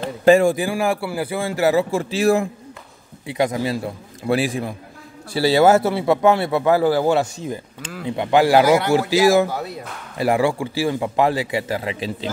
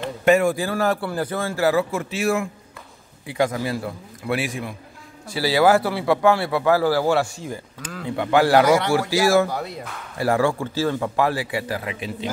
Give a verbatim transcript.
Pero tiene una combinación entre arroz curtido y casamiento. Buenísimo. Si le llevas esto a mi papá, mi papá lo devora así, ve. Mm. Mi papá el arroz curtido, el arroz curtido en papá de que te requentimos.